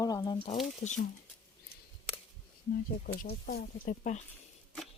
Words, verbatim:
lò lên tấu tôi xong nó cho cửa sáu ba tôi tay ba